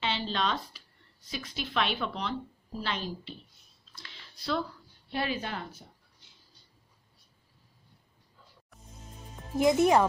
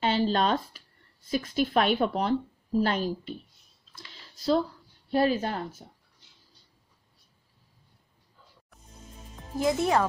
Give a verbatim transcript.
and last sixty-five upon ninety. So here is our answer. यदि आप